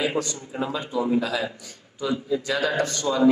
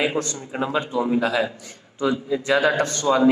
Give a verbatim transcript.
एक और समीकरण नंबर दो मिला है। तो ज्यादा टफ सवाल